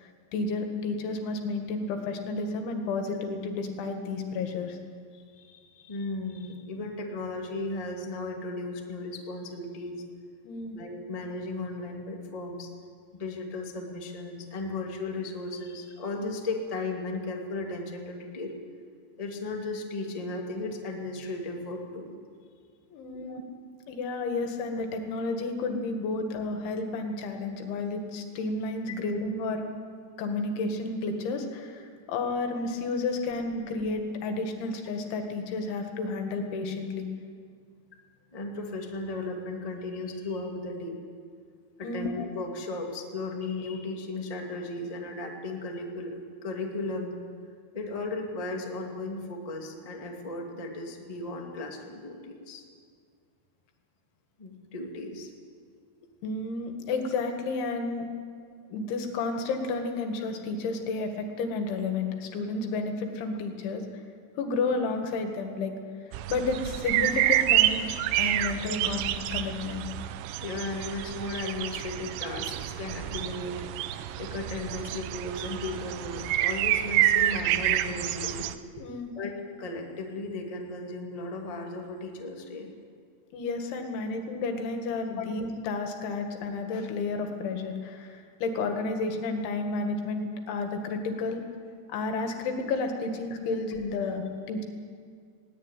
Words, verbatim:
Teacher, teachers must maintain professionalism and positivity despite these pressures. Hmm. Even technology has now introduced new responsibilities like Mm. managing online platforms, digital submissions, and virtual resources. All this take time and careful attention to detail. It's not just teaching, I think it's administrative work too. Mm, yeah, yes, and the technology could be both a help and challenge. While it streamlines grading or communication glitches, or misuses can create additional stress that teachers have to handle patiently. And professional development continues throughout the day. Attending Mm. workshops, learning new teaching strategies, and adapting curricul- curriculum. It all requires ongoing focus and effort that is beyond classroom duties. duties. Mm, exactly, and this constant learning ensures teachers stay effective and relevant. Students benefit from teachers who grow alongside them, like, but it's significant time and mental com- commitment. Yeah, even small administrative tasks can accumulate, like attendance reports and paper work. All this might seem minor individually, Mm, but collectively they can consume a lot of hours of a teacher's day. yes, and managing deadlines are these task adds another layer of pressure. Like organization and time management are the critical are as critical as teaching skills in the teaching.